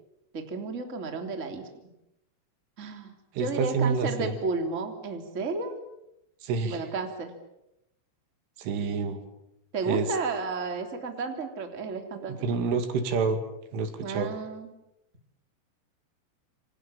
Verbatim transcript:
¿De qué murió Camarón de la Isla? Yo Esta diría sí me la cáncer de sé. pulmón. ¿En serio? Sí, Bueno, cáncer. sí, ¿Te es, gusta ese cantante? Creo que él es cantante. pero lo he escuchado, lo he escuchado. Ah,